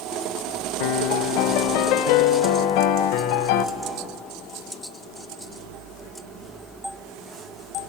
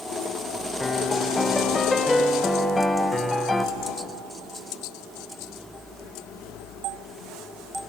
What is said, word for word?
(no speech)